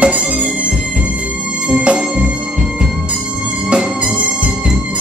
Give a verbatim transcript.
(no speech)